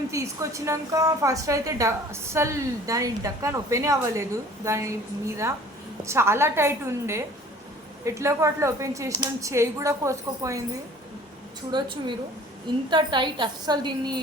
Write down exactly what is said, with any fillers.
తీసుకొచ్చినాక first అయితే డ అస్సలు దాని డక్కన్ ఓపెనే అవ్వలేదు. దాని మీద చాలా టైట్ ఉండే, ఎట్లాగో అట్లా ఓపెన్ చేసినాం. చేయి కూడా కోసుకోపోయింది, చూడొచ్చు మీరు. ఇంత టైట్ అస్సలు దీన్ని